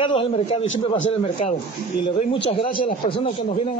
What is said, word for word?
El mercado es el mercado y siempre va a ser el mercado. Y le doy muchas gracias a las personas que nos vienen